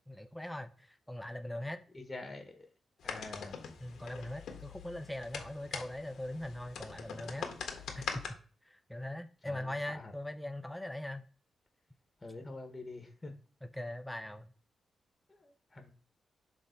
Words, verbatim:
Lại khúc đấy thôi, còn lại là bình thường hết. Đi chạy à. Ừ, còn lại bình thường hết, cái khúc mới lên xe là nó hỏi tôi cái câu đấy là tôi đứng hình thôi, còn lại là bình thường hết. Kiểu thế. Em mà thôi nha, à. Tôi phải đi ăn tối thế đấy nha. Ừ, thôi em đi đi. Ok, bye ông.